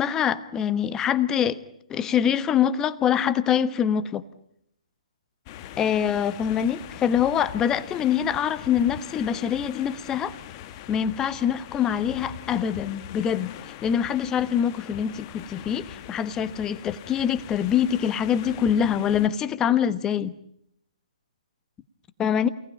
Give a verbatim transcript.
اسمها يعني حد شرير في المطلق ولا حد طيب في المطلق. آه فهماني؟ فاللي هو بدأت من هنا اعرف ان النفس البشرية دي نفسها ما ينفعش نحكم عليها ابدا بجد، لان محدش عارف الموقف اللي انت كنت فيه، محدش عارف طريقة تفكيرك، تربيتك، الحاجات دي كلها، ولا نفسيتك عاملة ازاي. فاهماني؟